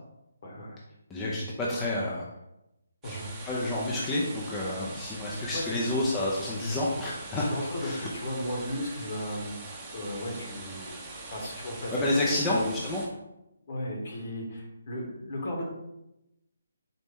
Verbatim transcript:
Ouais, ouais. Déjà que j'étais pas très, heu, pas le genre musclé, donc heu, s'il me reste plus Ouais, que les os à soixante-dix ans. ça dérange pas parce que tu vois moins de muscles, hem, heu, ouais tu enfin si tu Ouais, remplaces bah, les les os accidents, heu justement. ouais et puis le le corps de